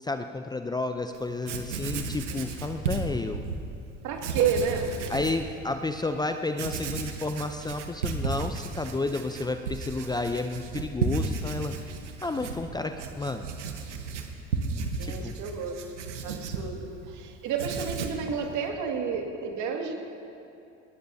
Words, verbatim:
sabe, compra drogas, coisas assim, tipo, fala, velho... Pra quê, né? Aí a pessoa vai pedir uma segunda informação, a pessoa, não, você tá doida, você vai pra esse lugar aí, é muito perigoso, então ela... Ah, mas foi um cara que, mano... Tipo... Gente, que horror, absurdo. E depois também tive na Inglaterra e, e Bélgica,